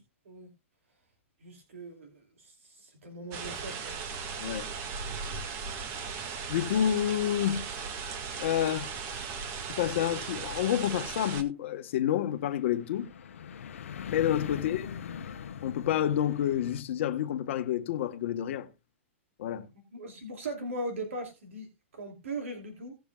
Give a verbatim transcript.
Ouais. Juste que c'est un moment de fête. Ouais. Du coup, euh, enfin, c'est un, en gros, pour faire simple, c'est long, on ne peut pas rigoler de tout. Mais d'un autre côté, on ne peut pas donc euh, juste dire, vu qu'on ne peut pas rigoler de tout, on va rigoler de rien. Voilà. C'est pour ça que moi, au départ, je t'ai dit qu'on peut rire de tout.